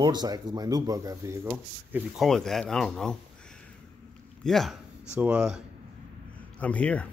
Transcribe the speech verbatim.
Motorcycle is my new bug out vehicle, if you call it that. I don't know. Yeah, so uh, I'm here.